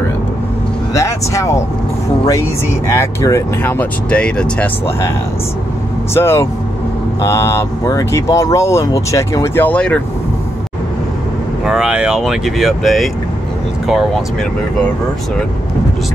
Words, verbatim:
That's how crazy accurate and how much data Tesla has. So, um, we're going to keep on rolling. We'll check in with y'all later. All right, I want to give you an update. The car wants me to move over, so it just